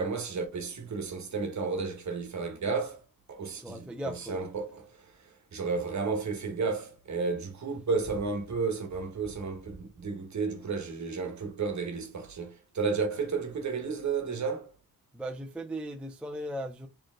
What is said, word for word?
Moi, si j'avais su que le sound system était en rodage et qu'il fallait y faire gaffe, aussi, fait gaffe, aussi j'aurais vraiment fait, fait gaffe. Et du coup, bah, ça m'a un peu, ça m'a un peu, ça m'a un peu dégoûté. Du coup, là, j'ai j'ai un peu peur des release parties. T'en as déjà fait, toi, du coup, des releases, là, déjà? Bah, j'ai fait des, des soirées à Azure.